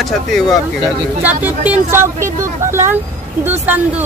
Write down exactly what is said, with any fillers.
क्षति हुआ आपके घर में? तीन चौकी, दो पलंग, दो संदूक।